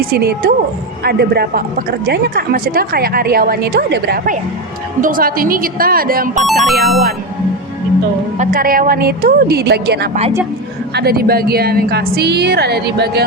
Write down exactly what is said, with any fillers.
Di sini tuh ada berapa pekerjanya Kak? Maksudnya kayak karyawannya itu ada berapa ya? Untuk saat ini kita ada empat karyawan. Gitu. Empat karyawan itu di, di bagian apa aja? Ada di bagian kasir, ada di bagian